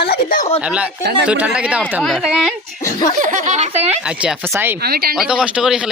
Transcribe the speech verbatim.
তুই ঠান্ডা কিতা করতাম? আচ্ছা ফাসাইম অত কষ্ট করে